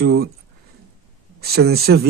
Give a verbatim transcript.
to sensitive